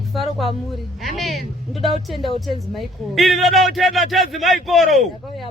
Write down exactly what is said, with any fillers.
Faro kwa muri. Amen. Ndoda utenda utenzi maikoro. Ili ndoda utenda utenzi maikoro.